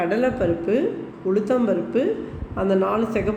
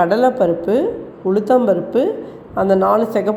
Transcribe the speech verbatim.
கடலைப்பருப்பு, உளுத்தம்பருப்பு, அந்த நாலு சிகப்பு